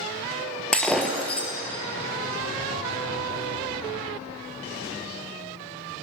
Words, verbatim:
(no speech)